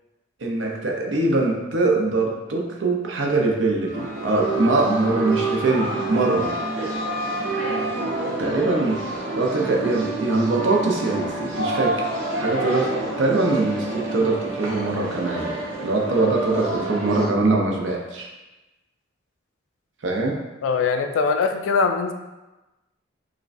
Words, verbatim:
إنك تقريبًا تقدر تطلب حاجة refill آه، ما م مش refill مرّة. تقريبًا اللي هو تلك يا يا البطاطس يا الفول مش فاكر، حاجة تقدر تقريبًا الsteak تقدر تطلبه مرّة كمان، اللي هو الطبق ده تقدر تطلبه مرّة كمان لو ما شبعتش. فاهم؟ آه، يعني أنت من الآخر كده عاملين